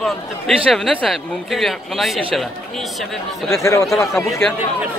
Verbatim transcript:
این شب نه ممکن بیه کنای این شب. این شب. خدا خیر و تعالی قبول کن.